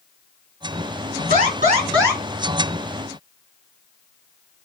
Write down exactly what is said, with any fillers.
(no speech)